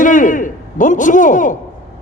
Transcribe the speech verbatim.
멈추고